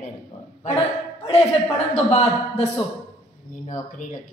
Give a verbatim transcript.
बिल्कुल पढ़े फिर पढ़न तो बाद दसो नौकरी लगी